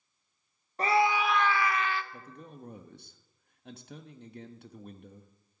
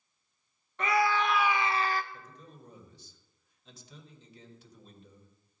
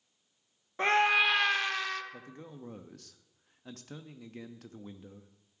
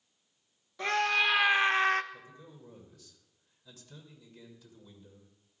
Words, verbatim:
But the girl rose, and turning again to the window